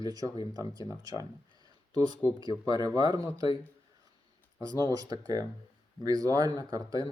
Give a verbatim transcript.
Для чого їм там ті навчання? Туз кубків перевернутий. Знову ж таки, візуальна картинка.